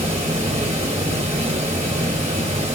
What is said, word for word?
(no speech)